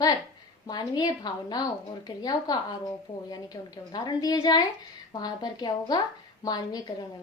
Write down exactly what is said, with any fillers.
पर मानवीय भावनाओं और क्रियाओं का आरोप हो, यानी कि उनके उदाहरण दिए जाए, वहां पर क्या होगा, मानवीयकरण